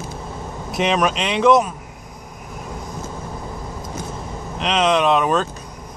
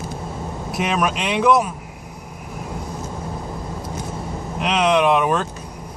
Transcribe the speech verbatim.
camera angle. That ought to work.